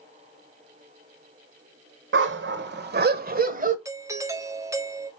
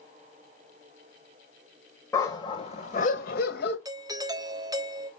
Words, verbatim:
(no speech)